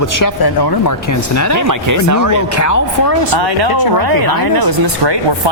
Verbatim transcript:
With chef and owner Mark Canzonetta. Hey, Mike Case, how are you? A new locale for us. I know, right? I know, isn't this great? We're